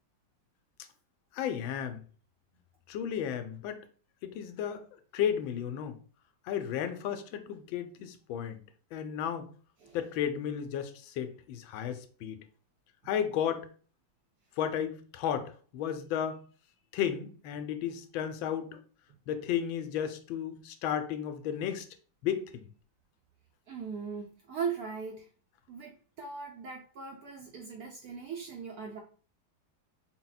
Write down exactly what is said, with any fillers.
I am, truly am, but it is the treadmill, you know. I ran faster to get this point, and now the treadmill just set is higher speed. I got what I thought was the thing, and it is turns out the thing is just to starting of the next big thing. Mm, all right. We thought that purpose is a destination you arrive.